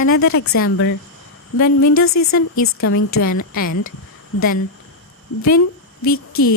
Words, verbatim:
Another example, when winter season is coming to an end, then when we keep